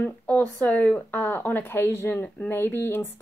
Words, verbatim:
Also, uh, on occasion, maybe instead